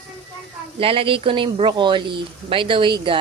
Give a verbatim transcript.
Lalagay ko na yung broccoli. By the way, guys,